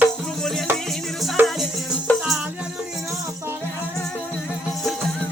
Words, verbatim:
(no speech)